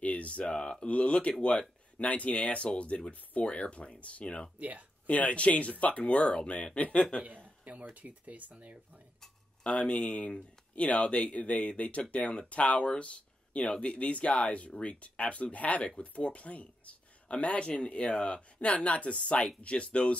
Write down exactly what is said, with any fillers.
is uh, look at what nineteen Assholes did with four airplanes. You know. Yeah. You know, it changed the fucking world, man. Yeah. No more toothpaste on the airplane. I mean, you know, they they they took down the towers. You know, th these guys wreaked absolute havoc with four planes. Imagine, uh, now not to cite just those